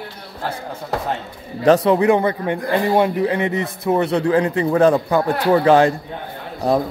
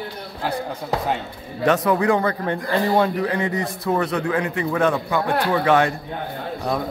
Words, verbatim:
as, as a sign. That's why we don't recommend anyone do any of these tours or do anything without a proper tour guide. Um,